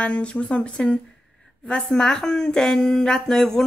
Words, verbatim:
Ich muss noch ein bisschen was machen, denn wir hatten neue Wohnung